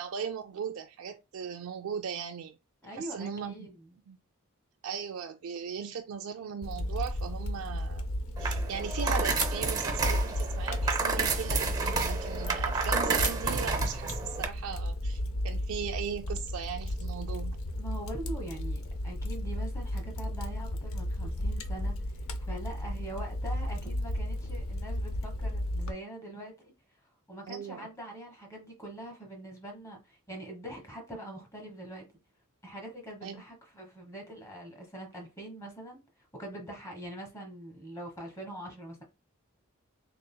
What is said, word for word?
قضايا موجودة، حاجات موجودة يعني، بحس ان أيوة هم أكيد. ايوه بيلفت نظرهم الموضوع، فهم يعني في هدف في مسلسلات انت تسمعيها تحس ان هي في هدف، لكن افلام زمان دي لا، مش حاسة الصراحة كان في اي قصة يعني في الموضوع. ما هو برضه يعني أكيد دي مثلا حاجات عدى عليها أكتر من خمسين سنة، فلا هي وقتها أكيد ما كانتش الناس بتفكر زينا دلوقتي، وما كانش ايوه عدى عليها الحاجات دي كلها، فبالنسبة لنا يعني الضحك حتى بقى مختلف دلوقتي. الحاجات اللي كانت ايوه بتضحك في في بداية ال- ال- سنة ألفين مثلا، وكانت بتضحك يعني مثلا لو في ألفين وعشرة مثلا،